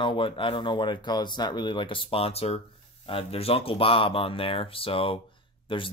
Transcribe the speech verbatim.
what I don't know what I'd call it. It's not really like a sponsor. Uh, there's Uncle Bob on there, so